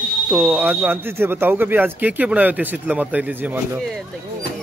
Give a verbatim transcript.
तो आज आंटी थे बताओ कभी आज के के बनाए थे शीतला माता के लिए जी मान लो।